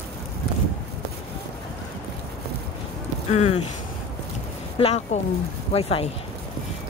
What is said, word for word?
Mm. Wala akong wifi.